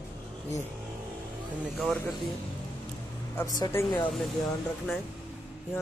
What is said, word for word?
ये हमने कवर कर दिया। अब सेटिंग में आपने ध्यान रखना है,